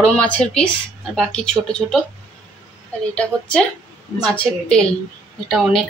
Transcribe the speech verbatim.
বড় মাছের পিস আর বাকি ছোট ছোট। আর এটা হচ্ছে মাছের তেল, এটা অনেক